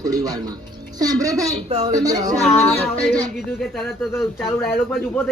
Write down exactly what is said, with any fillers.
થોડી વારમાં સાંભળો ભાઈ તમારે કીધું કે તરત તો ચાલુ ડાયલોગ માં જ ઉભો